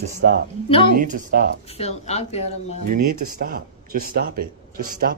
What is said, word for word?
To stop. No. You need to stop. Phil, I've got him. Uh... You need to stop. Just stop it. Just stop.